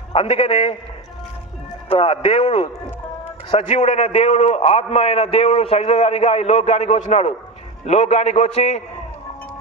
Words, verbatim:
అందుకనే దేవుడు సజీవుడైన దేవుడు, ఆత్మ అయిన దేవుడు శరీరధారిగా ఈ లోకానికి వచ్చినాడు. లోకానికి వచ్చి